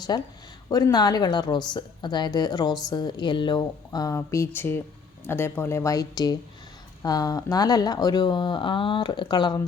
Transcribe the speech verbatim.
വെച്ചാൽ ഒരു നാല് കളർ റോസ്, അതായത് റോസ്, യെല്ലോ, പീച്ച്, അതേപോലെ വൈറ്റ്, നാലല്ല ഒരു ആറ് കളർ